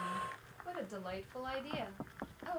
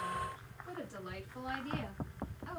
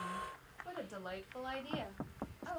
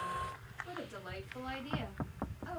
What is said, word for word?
What a delightful idea.